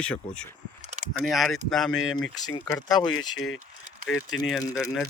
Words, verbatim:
શકો છો। અને આ રીતના અમે મિક્સિંગ કરતા હોઈએ છીએ રેતીની અંદર નદી